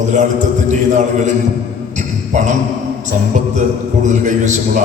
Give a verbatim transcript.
മുതലാളിത്തത്തിൻ്റെ ഈ നാളുകളിൽ പണം, സമ്പത്ത് കൂടുതൽ കൈവശമുള്ള